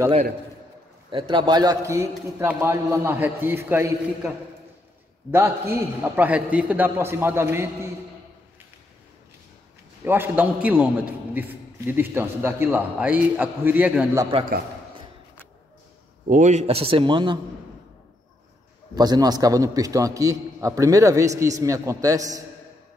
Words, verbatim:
Galera, é trabalho aqui e trabalho lá na retífica, aí fica daqui lá para a retífica dá aproximadamente, eu acho que dá um quilômetro de, de distância daqui lá. Aí a correria é grande lá para cá. Hoje, essa semana, fazendo umas cavas no pistão aqui, a primeira vez que isso me acontece,